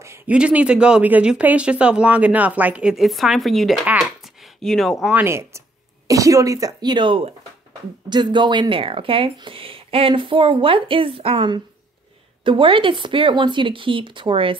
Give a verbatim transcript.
You just need to go because you've paced yourself long enough. Like it, it's time for you to act, you know, on it. You don't need to, you know, just go in there. Okay. And for what is um the word that Spirit wants you to keep, Taurus,